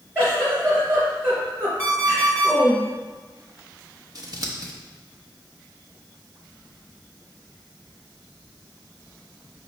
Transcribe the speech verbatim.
(no speech)